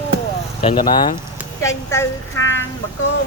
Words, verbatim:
chanh cho nó chanh từ khang mà cô